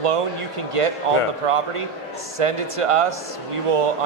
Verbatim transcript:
loan you can get on yeah. the property, send it to us. We will